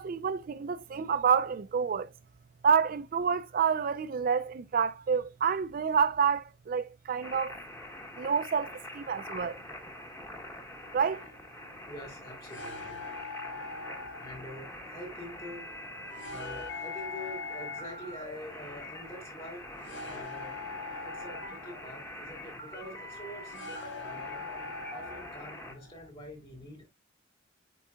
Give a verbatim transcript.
even think the same about introverts, that introverts are very less interactive and they have that like kind of low self-esteem as well, right? Yes, absolutely. And uh, I think uh, uh, I think uh, exactly I uh, and that's why uh, it's a tricky part, isn't it? Because extroverts uh, often can't understand why we need